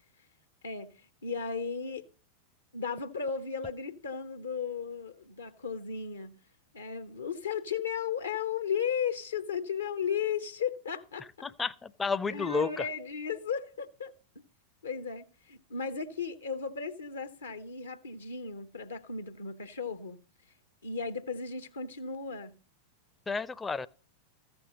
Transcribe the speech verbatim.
É, e aí dava para ouvir ela gritando do, da cozinha. É, o seu time é, um- é um lixo, o seu time é um lixo. Tava muito louca. Morria disso. Pois é. Mas é que eu vou precisar sair rapidinho para dar comida pro meu cachorro. E aí depois a gente continua. Certo, Clara?